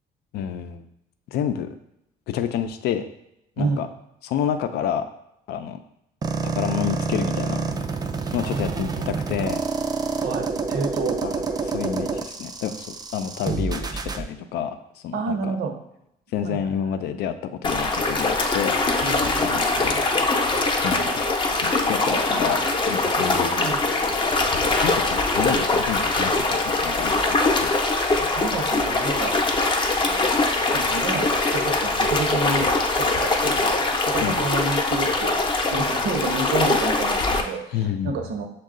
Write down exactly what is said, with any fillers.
うん、全部ぐちゃぐちゃにして、なんうん。かその中からあの宝物見つけるみたいなのをちょっとやってみたくて、はい。テントウォーカー的な。そういうイメージですね。でもそあの旅をしてたりとか、そのああ、なんかなるほど。全然今はいはい。まで出会ったことのないところに行って、あのうん、やったりとか、なんかそういう、うん。なんかなんでそういう風に話を始めたのかなっていうと、そうですね。なんか、そうですね。今おっしゃったアフリカにちょっと行ってて、そこうん、でたまにすごく、まあ、当時はにじゅうねんまえの話なんで、うん、なんかその